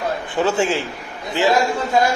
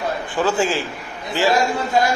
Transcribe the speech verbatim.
শুরু থেকেই